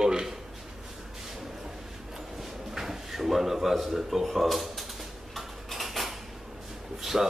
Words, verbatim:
שומן אבז לתוך הקופסה